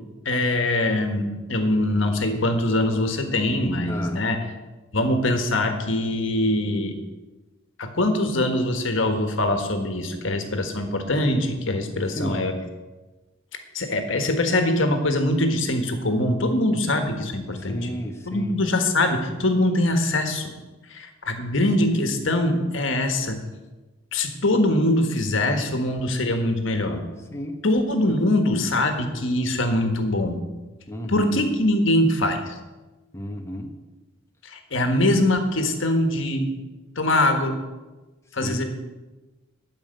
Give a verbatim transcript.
Eh, eu não sei quantos anos você tem, mas, Hã. né, vamos pensar que há quantos anos você já ouviu falar sobre isso? Que a respiração é importante, que a respiração Sim. é você eh, você percebe que é uma coisa muito de senso comum? Todo mundo sabe que isso é importante. Sim, Todo sim. mundo já sabe, todo mundo tem acesso. A grande questão é essa: se todo mundo fizesse, o mundo seria muito melhor. Sim. Todo mundo sabe que isso é muito bom. Por que Uhum. que ninguém faz? Uhum. É a mesma questão de tomar água, fazer Sim. exer